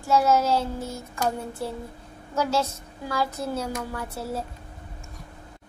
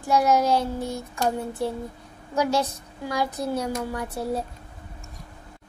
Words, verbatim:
ఎట్లా అయింది కామెంట్ చేయండి. ఇంకో డ్రెస్ మార్చిందేమో మా చెల్లె.